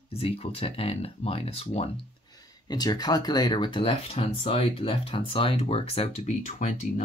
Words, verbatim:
is equal to n minus one. Into your calculator with the left hand side, the left hand side works out to be twenty-nine